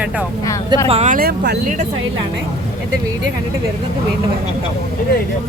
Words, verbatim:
കേട്ടോ. ഇത് പാളയം പള്ളിയുടെ സൈഡിലാണ്. എന്റെ വീഡിയോ കണ്ടിട്ട് വരുന്നവർക്ക് വീണ്ടും വരാം കേട്ടോ.